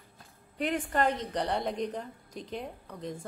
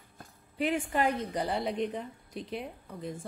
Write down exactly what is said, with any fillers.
फिर इसका ये गला लगेगा, ठीक है, ऑर्गेन्जा